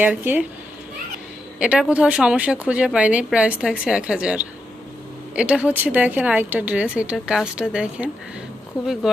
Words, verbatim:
আর কি এটার কোথাও সমস্যা খুঁজে পাইনি, প্রাইস থাকছে এক হাজার। এটা হচ্ছে দেখেন আরেকটা ড্রেস, এটার কাজটা দেখেন খুবই